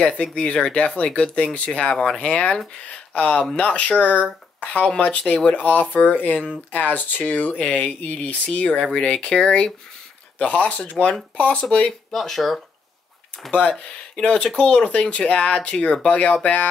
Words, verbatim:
I think these are definitely good things to have on hand. Um, not sure how much they would offer in as to a E D C or everyday carry. The hostage one, possibly, not sure. But, you know, it's a cool little thing to add to your bug out bag.